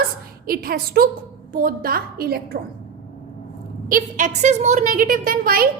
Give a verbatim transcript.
it has took both the electron. If X is more negative than Y,